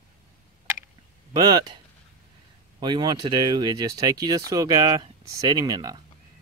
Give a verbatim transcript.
But what you want to do is just take your swivel guy, set him in there.